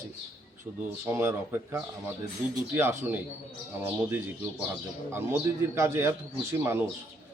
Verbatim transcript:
শুধু সময়ের অপেক্ষা। আমাদের দু দুটি আসনেই আমরা মোদিজিকে উপহার দেব। আর মোদিজির কাজে এত খুশি মানুষ,